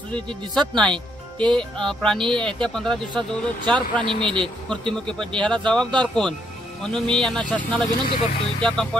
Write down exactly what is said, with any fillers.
दिसत नाही ते प्राणी येत्या पंधरा दिवसात जवळजवळ चार प्राणी मेले, मृत्युमुखी पडले. ह्याला जबाबदार कोण म्हणून मी यांना शासनाला विनंती करतोय. त्या कंपाऊंड